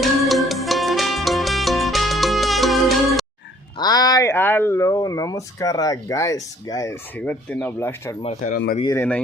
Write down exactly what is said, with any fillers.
hi hello ನಮಸ್ಕಾರ guys guys ಇವತ್ತಿನ blog start ಮಾಡ್ತಾ ಇರೋದು ಮರಿಯರೇನ